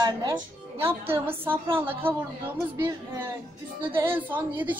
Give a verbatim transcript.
Yaptığımız safranla kavurduğumuz bir üstüne de en son yedi